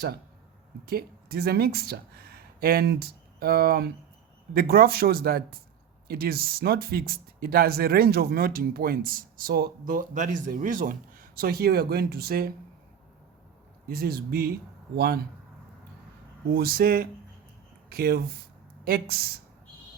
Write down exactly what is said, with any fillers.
Okay, it is a mixture, and um, the graph shows that it is not fixed. It has a range of melting points, so th that is the reason. So here we are going to say this is B one. We will say curve X